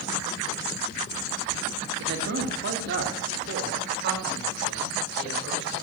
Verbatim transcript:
The drawing was dark, so passing is approached.